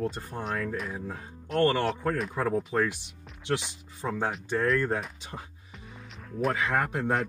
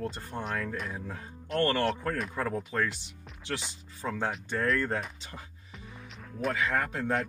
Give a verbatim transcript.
to find, and all in all, quite an incredible place just from that day, that t what happened that